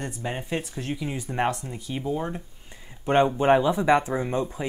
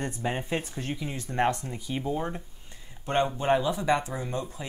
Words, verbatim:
its benefits because you can use the mouse and the keyboard. But I, what I love about the Remote Play